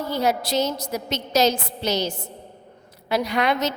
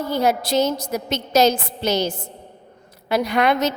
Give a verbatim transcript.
he had changed the pigtail's place and have it